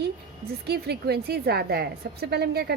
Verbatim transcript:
जिसकी फ्रीक्वेंसी ज़्यादा है। सबसे पहले हम क्या करते